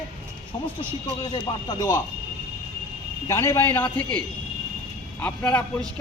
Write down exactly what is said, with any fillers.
সমস্ত শিক্ষকদের বার্তা দেওয়া, ডানে বাঁয়ে না থেকে আপনারা পরিষ্কার